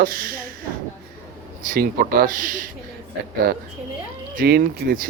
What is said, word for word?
Singh potash একটা train কিনেছি